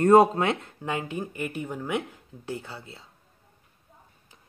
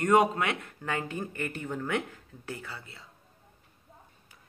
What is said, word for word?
New York में nineteen eighty one में देखा गया।